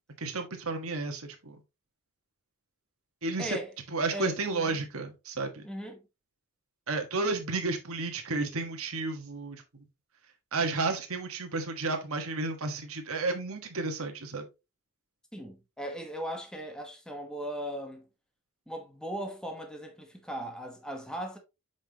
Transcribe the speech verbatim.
A questão principal pra mim é essa, tipo... Ele, é, se, tipo, as é, coisas têm lógica, sabe? Uhum. É, todas as brigas políticas têm motivo, tipo... As raças têm motivo pra se odiar, por mais que às vezes não faça sentido. É, é muito interessante, sabe? Sim. É, eu acho que, é, acho que é uma boa... Uma boa forma de exemplificar. As, as raças